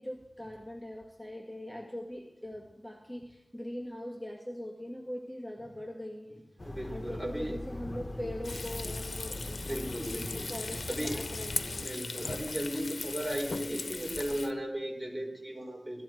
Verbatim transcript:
जो carbon dioxide है या जो भी अ, बाकी ग्रीन हाउस गैसेस होती है ना, वो इतनी ज़्यादा बढ़ गई हैं। और बिल्कुल, जिसकी अभी वजह से हम लोग पेड़ों को और वो बिल्कुल, बिल्कुल। फॉरेस्ट को अभी काट रहे हैं। बिल्कुल, अभी जल्दी तो खबर आई थी कि तेलंगाना में एक जगह थी, वहाँ पे जो